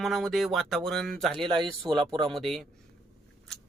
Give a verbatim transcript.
मनामध्ये वातावरण झालेलं आहे सोलापुरामध्ये.